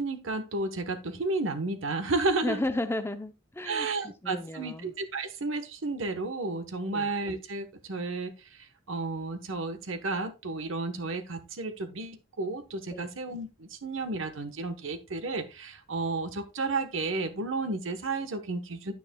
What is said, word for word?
그러니까 또 제가 또 힘이 납니다. 맞습니다. 그러시군요. 이제 말씀해 주신 대로 네. 정말 제 저의 어 저 제가 또 이런 저의 가치를 좀 믿고 또 제가 네. 세운 신념이라든지 이런 계획들을 어 적절하게 물론 이제 사회적인 기준